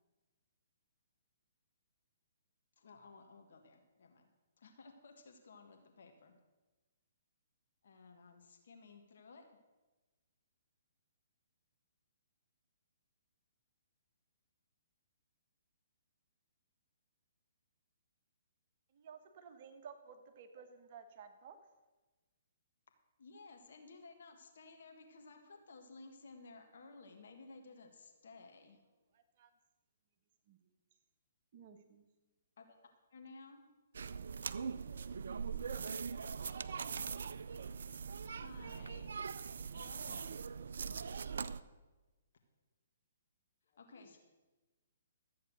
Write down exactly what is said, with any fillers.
Well, I won't, I won't go there. Never mind. We'll just go on with the paper. And I'm skimming through it. Can you also put a link of both the papers in the chat box? Yes, and do they not stay there? Because I put those links in there early. Maybe they didn't stay. I can't see maybe some glitch. No issues. Are they not there now? Boom! We're almost there, baby. Okay.